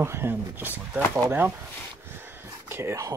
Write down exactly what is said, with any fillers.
And just let that fall down. Okay.